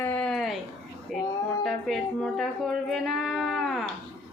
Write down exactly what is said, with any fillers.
পেট মোটা পেট মোটা করবে না।